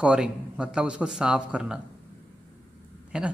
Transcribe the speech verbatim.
Scoring मतलब उसको साफ करना, है ना।